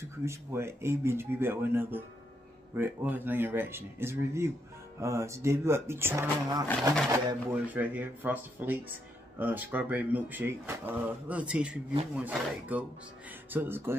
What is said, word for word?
It's your boy A Benji, be back with another re what was name reaction. It's a review. Uh today we about to be trying out these bad boys right here. Frosted Flakes, uh strawberry milkshake. Uh little taste review once that it goes. So let's go ahead.